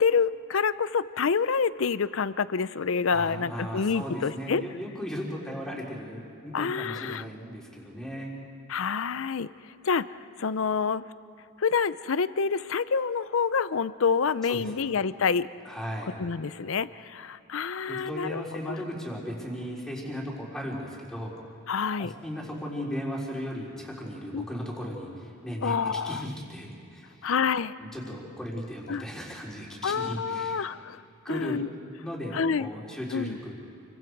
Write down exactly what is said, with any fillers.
てるからこそ、頼られている感覚で、それがなんかああ、雰囲気そうですね。としてよよく言うと頼られてるあのかもしれないんですけどね。あ、はい。じゃあ、その、ふ普段されている作業の方が本当はメそうです。インでやりたいはい。ことなんですね。で、ああ、問い合わせなるほどなる窓口は別に正式なとこあるんですけど、ま、はい。みんなそこに電話するより、近くにいる僕のところに「ねえねえ」って聞きあに来てあ、はい。「ちょっとこれ見てよ」みたいな感じで聞あきにあ。来るので、はい。こう集うん。中力